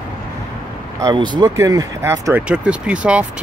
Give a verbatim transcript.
I was looking after I took this piece off to